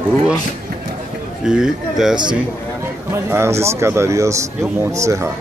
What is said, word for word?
Grua e descem as escadarias do Monte Serra.